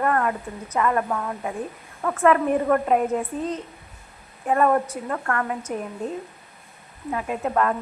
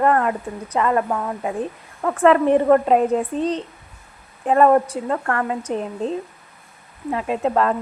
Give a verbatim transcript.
ఆడుతుంది, చాలా బాగుంటుంది. ఒకసారి మీరు కూడా ట్రై చేసి ఎలా వచ్చిందో కామెంట్ చేయండి. నాకైతే బాగా